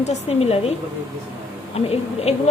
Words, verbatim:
সিমিলারই আমি এগুলো